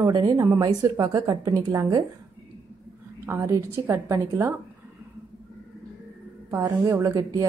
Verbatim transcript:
உடனே நம்ம மைசூர் பாக்கை கட் பண்ணிக்கலாங்க. ஆறிடுச்சு, கட் பண்ணிக்கலாம். பாருங்கள் எவ்வளோ கெட்டியாக